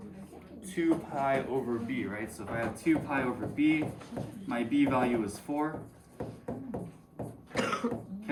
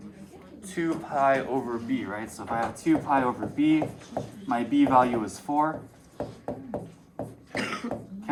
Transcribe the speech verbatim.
two pi over b, right? So if I have two pi over b, my b value is four.